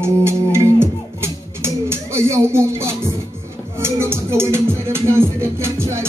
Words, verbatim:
Oh, yo, boom, box. No matter when them try, them can't say them can't try.